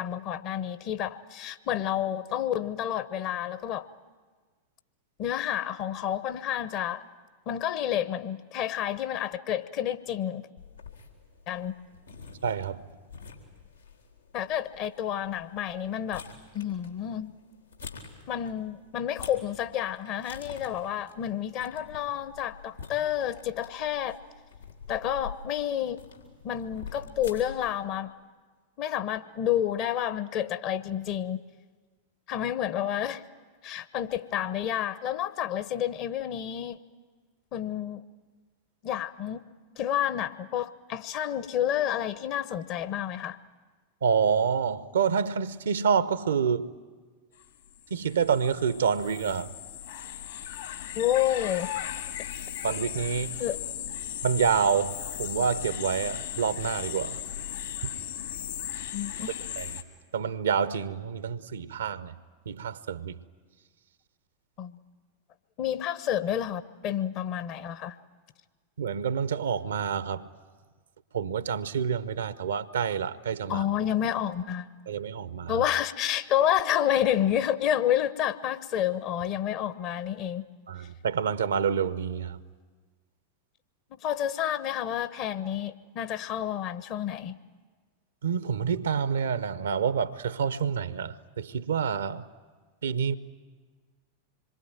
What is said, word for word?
มาก่อนหน้านี้ที่แบบเหมือนเราต้องลุ้นตลอดเวลาแล้วก็แบบเนื้อหาของเขาค่อนข้างจะมันก็รีเลทเหมือนคล้ายๆที่มันอาจจะเกิดขึ้นได้จริงกันใช่ครับแต่เกิดไอตัวหนังใหม่นี้มันแบบมันมันไม่ครบสักอย่างค่ะทั้งที่จะแบบว่าเหมือนมีการทดลองจากด็อกเตอร์จิตแพทย์แต่ก็ไม่มันก็ปูเรื่องราวมาไม่สามารถดูได้ว่ามันเกิดจากอะไรจริงๆทำให้เหมือนแบบว่ามันติดตามได้ยากแล้วนอกจาก Resident Evil นี้คุณอยากคิดว่าหนังพวกแอคชั่นคิลเลอร์อะไรที่น่าสนใจบ้างไหมคะอ๋อก็ถ้าที่ชอบก็คือที่คิดได้ตอนนี้ก็คือจอห์นวิกอะโอ้จอห์นวิกนี้มันยาวผมว่าเก็บไว้รอบหน้าดีกว่าแต่มันยาวจริงมีตั้งสี่ภาคเนี่ยมีภาคเสริมอีกมีภาคเสริมด้วยเหรอครับเป็นประมาณไหนล่ะคะเหมือนกำลังจะออกมาครับผมก็จำชื่อเรื่องไม่ได้แต่ว่าใกล้ละใกล้จะมาอ๋อยังไม่ออกมายังไม่ออกมาก็ว่าก็ว่าทำไมถึงยังไม่รู้จักภาคเสริมอ๋อยังไม่ออกมานี่เองแต่กำลังจะมาเร็วๆนี้ครับพอจะทราบไหมคะว่าแผนนี้น่าจะเข้าประมาณช่วงไหนเออผมไม่ได้ตามเลยอะหนังมาว่าแบบจะเข้าช่วงไหนอะแต่คิดว่าปีนี้